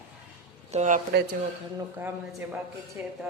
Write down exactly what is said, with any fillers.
તો આપણે જો ઘરનું કામ હજી બાકી છે તો